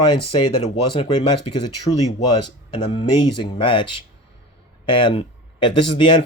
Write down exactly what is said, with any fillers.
try and say that it wasn't a great match because it truly was an amazing match. And if this is the end